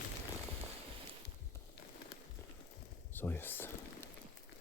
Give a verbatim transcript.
So jest.